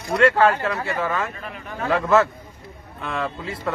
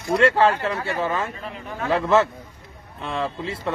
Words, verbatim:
पूरे कार्यक्रम के दौरान लगभग पुलिस